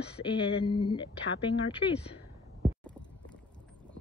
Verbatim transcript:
in tapping our trees.